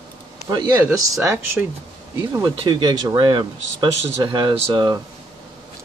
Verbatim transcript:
But yeah, this actually, even with two gigs of RAM, especially since it has uh,